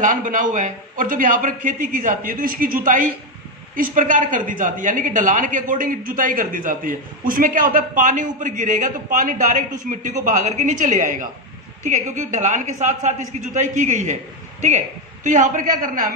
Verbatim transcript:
ढलान बना हुआ है और जब यहाँ पर खेती की जाती है तो इसकी जुताई इस प्रकार कर दी जाती है, यानी कि ढलान के अकॉर्डिंग जुताई कर दी जाती है। उसमें क्या होता है, पानी ऊपर गिरेगा तो पानी डायरेक्ट उस मिट्टी को बहा करके नीचे ले आएगा, ठीक है, क्योंकि ढलान के साथ साथ इसकी जुताई की गई है, ठीक है। तो यहाँ पर क्या करना है,